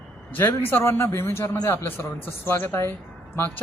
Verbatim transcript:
जय भीम सर्वांना. भीम विचारमध्ये आपल्या सर्वांचं स्वागत आहे. मागच्या